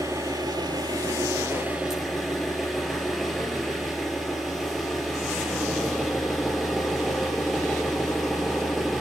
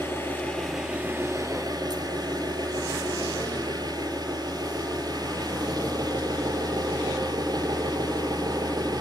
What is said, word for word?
(no speech)